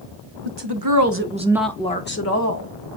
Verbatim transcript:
But to the girls it was not larks at all.